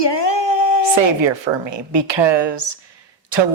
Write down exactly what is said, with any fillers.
Yay! Savior for me, because